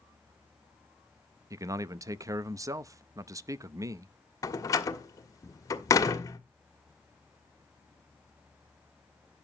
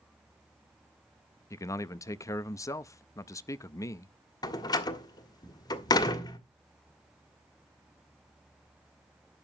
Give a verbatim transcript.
He cannot even take care of himself, not to speak of me.